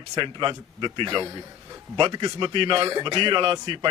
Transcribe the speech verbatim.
ਸੈਂਟਰਾਂ 'ਚ ਦਿੱਤੀ ਜਾਊਗੀ। ਬਦਕਿਸਮਤੀ ਨਾਲ ਮਦੀਰ ਵਾਲਾ ਸੀ